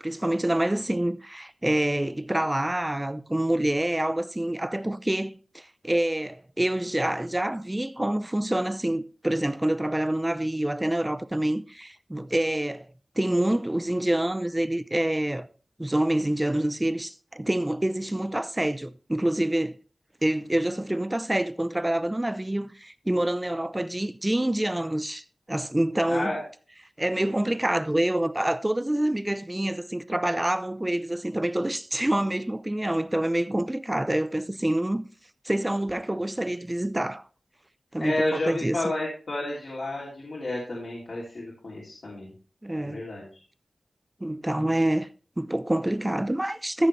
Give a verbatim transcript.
principalmente ainda mais assim, é, ir para lá como mulher, algo assim, até porque é, eu já, já vi como funciona assim, por exemplo, quando eu trabalhava no navio, até na Europa também, é, tem muito, os indianos, ele, é, os homens indianos, não sei, eles tem, existe muito assédio, inclusive eu, eu já sofri muito assédio quando trabalhava no navio e morando na Europa de, de indianos, então... Ah. É meio complicado. Eu, a, todas as amigas minhas, assim, que trabalhavam com eles, assim, também todas tinham a mesma opinião. Então, é meio complicado. Aí eu penso assim, não sei se é um lugar que eu gostaria de visitar. Também É, por eu já conta ouvi disso. falar história de lá de mulher também, parecido com isso também. É É, verdade. então, é um pouco complicado. Mas tem